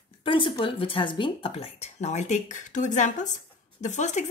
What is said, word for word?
principle which has been applied. Now I'll take two examples. The first example